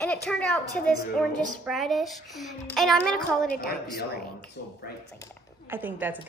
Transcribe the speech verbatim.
and it turned out to this orangish radish, and I'm gonna call it a dinosaur egg. It's like that. I think that's a